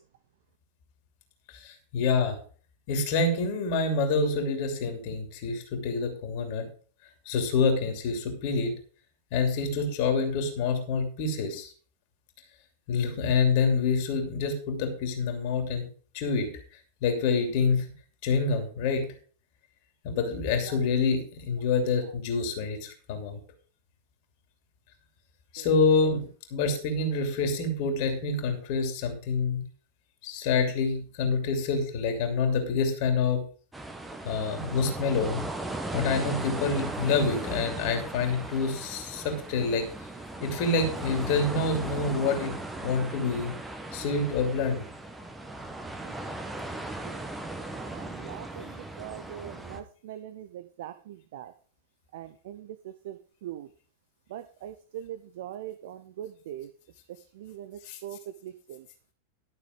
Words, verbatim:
Yeah, it's like in my mother also did the same thing. She used to take the coconut, so sugarcane, she used to peel it and she used to chop into small, small pieces. Look, and then we used to just put the piece in the mouth and chew it like we're eating chewing gum, right? But I should really enjoy the juice when it should come out. So, but speaking refreshing food, let me confess something slightly controversial. Like I'm not the biggest fan of uh, mushmallow, but I know people love it, and I find it too subtle. Like it feel like it does not know what it want to be, sweet or blunt. Uh, muskmelon is exactly that, an indecisive fruit. But I still enjoy it on good days, especially when it's perfectly chilled.